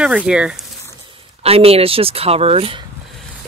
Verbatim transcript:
over here. I mean, it's just covered